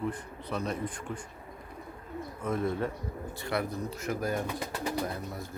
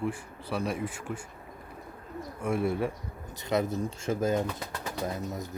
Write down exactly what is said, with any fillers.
kuş, sonra üç kuş. Öyle öyle çıkardığım kuşa dayanır, dayanmaz diye.